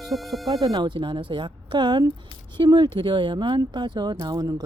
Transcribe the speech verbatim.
쏙쏙 빠져나오진 않아서 약간 힘을 들여야만 빠져나오는 거예요.